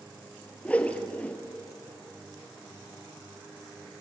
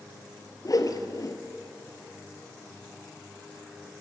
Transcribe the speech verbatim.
(no speech)